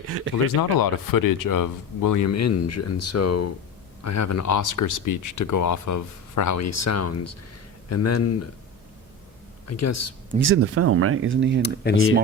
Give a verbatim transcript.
Well, there's not a lot of footage of William Inge, and so I have an Oscar speech to go off of for how he sounds. And then, I guess... He's in the film, right? Isn't he in and a he, small